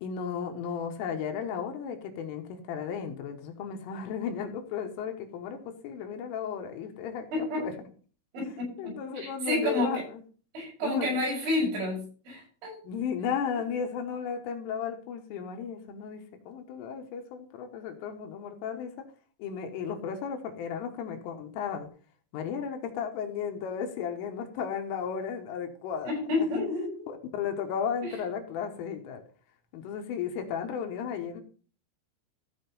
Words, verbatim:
Y no, no, o sea, ya era la hora de que tenían que estar adentro. Entonces comenzaba a regañar a los profesores que cómo era posible, mira la hora, y ustedes aquí afuera. Entonces cuando Sí, yo como que, iba, como que no hay filtros. ni nada, ni eso no le temblaba el pulso. Y yo, María, eso no dice, ¿cómo tú le vas a decir eso a un profesor? Todo el mundo muerto de risa. Y, me, y los profesores fue- eran los que me contaban. María era la que estaba pendiente a ver si alguien no estaba en la hora adecuada, cuando le tocaba entrar a clases y tal. Entonces, si, si estaban reunidos allí